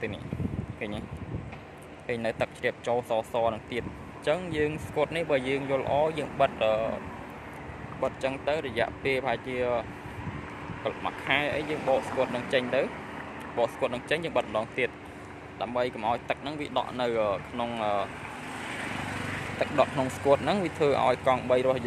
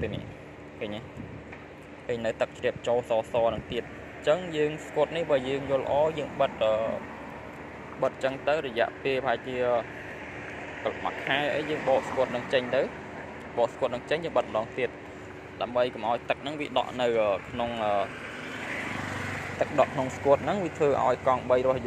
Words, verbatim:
thế này cái nhé cái nơi tập đẹp cho so so là tiền chẳng dương cột này bởi dương vô ló dương bật bật chẳng tới để dạp bê phải chia mặt hai ấy dương bộ cột đang tranh đấy bộ cột đang tranh dương bật đòn tiền làm bay của mọi tật nó bị đọ này ở nông tật đọt nông cột nó bị thưa oi còn bay rồi